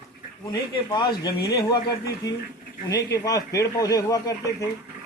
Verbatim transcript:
उन्हीं के पास ज़मीनें हुआ करती थी, उन्हीं के पास पेड़ पौधे हुआ करते थे।